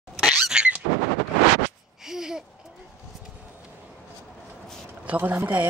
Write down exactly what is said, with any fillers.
そこダメだよ。